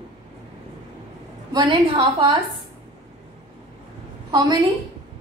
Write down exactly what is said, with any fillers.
One and half hours. How many?